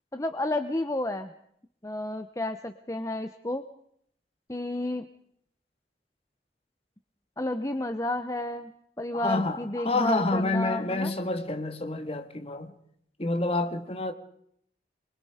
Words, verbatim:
मतलब अलग ही वो है, अ, कह सकते हैं इसको कि अलग ही मजा है हाँ परिवार हाँ की हाँ हाँ देखभाल हाँ, मैं करना, मैं है मैं ना। समझ गया, मैं समझ गया आपकी बात, कि मतलब आप इतना